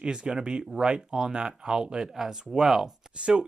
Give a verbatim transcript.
is going to be right on that outlet as well. So